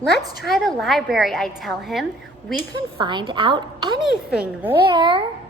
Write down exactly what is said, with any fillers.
Let's try the library, I tell him. We can find out anything there.